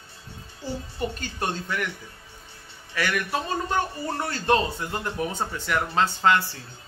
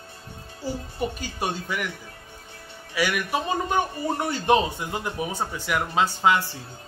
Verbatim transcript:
un poquito diferente. En el tomo número uno y dos es donde podemos apreciar más fácil